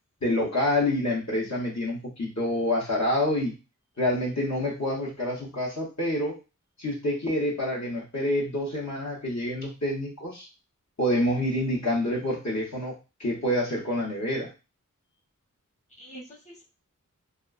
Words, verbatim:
del local y la empresa me tiene un poquito azarado y realmente no me puedo acercar a su casa, pero si usted quiere, para que no espere dos semanas a que lleguen los técnicos, podemos ir indicándole por teléfono qué puede hacer con la nevera. Y eso sí